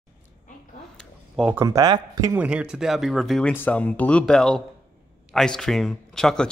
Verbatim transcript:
Welcome back, Penguin here. Today I'll be reviewing some Bluebell ice cream, chocolate